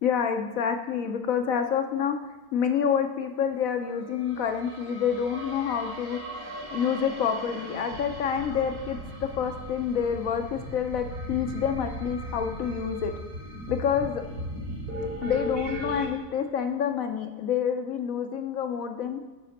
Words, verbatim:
Yeah, exactly. Because as of now, many old people they are using currency. They don't know how to use it properly. At that time, their kids, the first thing their work is still like teach them at least how to use it, because they don't know, and if they send the money, they will be losing uh, more than